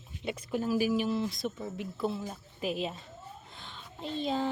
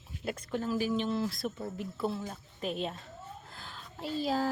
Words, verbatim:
Flex ko lang din yung super big kong Lactea. Ayan.